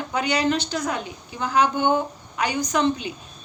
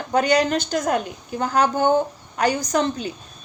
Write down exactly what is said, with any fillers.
पर्याय नष्ट झाली किंवा हा भाव आयु संपली